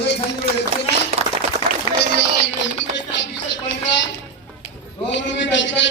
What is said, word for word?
government అధికారులు